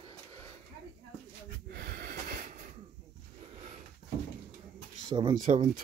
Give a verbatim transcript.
seven seven two